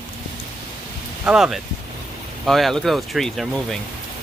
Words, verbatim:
I love it. Oh yeah, look at those trees, they're moving.